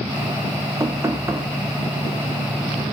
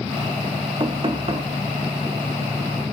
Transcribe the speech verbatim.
(no speech)